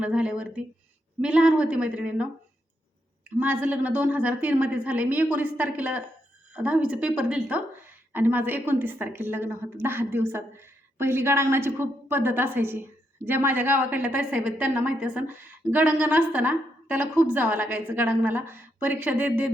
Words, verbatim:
झाल्यावरती. मी लहान होते मैत्रिणींनो, माझं लग्न दोन हजार तीनमध्ये झालं. मी एकोणीस तारखेला दहावीचं पेपर दिलतं आणि माझं एकोणतीस तारखेला लग्न होतं. दहा दिवसात. पहिली गडांगणाची खूप पद्धत असायची. ज्या माझ्या गावाकडल्या ताईसाहेब आहेत त्यांना माहिती असेल, गडांगण असतं ना त्याला खूप जावं लागायचं गडांगणाला. परीक्षा देत देत